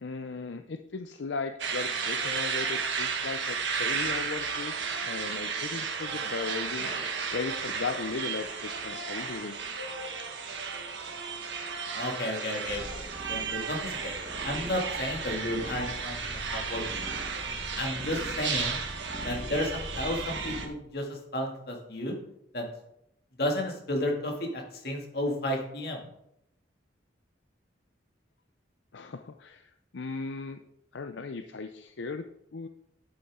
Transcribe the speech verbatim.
Mm, it feels like you are taking away the crystals of failure one piece, and I couldn't put it there ready, ready for that level of responsibility. Okay, okay, okay. Gentle, don't push there. I'm not saying that you aren't hardworking. I'm just saying that there's a thousand people just as talented as you that doesn't spill their coffee at since oh five p m. mm, I don't know if I heard good.